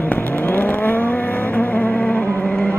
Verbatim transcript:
(no speech)